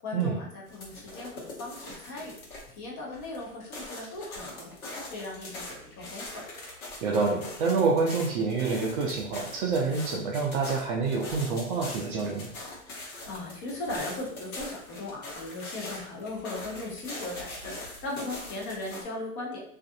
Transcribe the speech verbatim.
观众啊在不同时间或者方式参与，体验到的内容和数据的不可能，会让业主有黑色。有道理，但如果观众体验越来越个性化，策展人怎么让大家还能有共同话题的交流呢？啊，其实策展人会组织分享活动啊，比如说线上讨论或者观众心得展示，让不同体验的人交流观点。